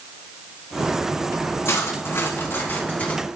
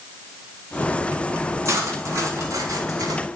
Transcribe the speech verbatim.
(no speech)